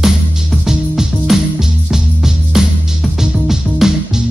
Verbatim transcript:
(no speech)